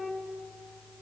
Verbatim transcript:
(no speech)